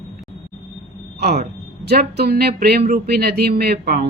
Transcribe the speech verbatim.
और जब तुमने प्रेम रूपी नदी में पाँव